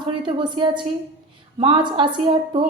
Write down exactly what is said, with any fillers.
ধরিতে বসিয়াছি, মাছ আসিয়া টোপ